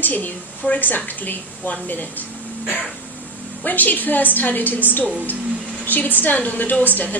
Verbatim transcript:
Continue for exactly one minute. When she'd first had it installed, she would stand on the doorstep